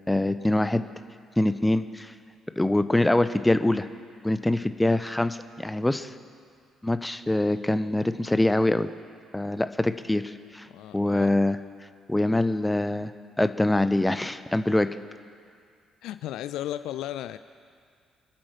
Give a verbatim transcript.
آه، اتنين واحد، اتنين اتنين، والجون الأول في الدقيقة الأولى، الجون التاني في الدقيقة خمسة. يعني بص، ماتش آه، كان رتم سريع أوي أوي، فلا فاتك كتير. اه. و... ويامال آه، أدى ما عليه يعني قام بالواجب. انا عايز اقول لك والله انا